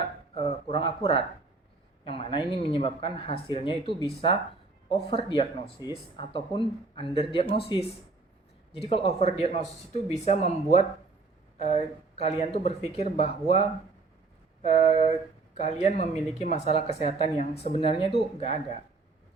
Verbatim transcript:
uh, kurang akurat, yang mana ini menyebabkan hasilnya itu bisa overdiagnosis ataupun underdiagnosis. Jadi kalau overdiagnosis itu bisa membuat uh, kalian tuh berpikir bahwa uh, kalian memiliki masalah kesehatan yang sebenarnya itu nggak ada.